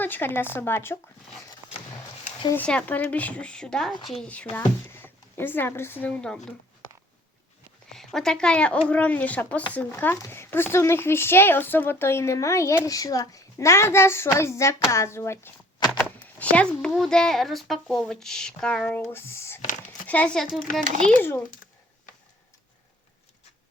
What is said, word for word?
Булочка для собачок. Сейчас я перемещу сюда, чи сюда. Не знаю, просто неудобно. Вот такая огромніша посилка. Просто у них вещей особо-то і немає. Я вирішила, треба щось заказувати. Зараз буде розпаковочка. Зараз я тут надріжу.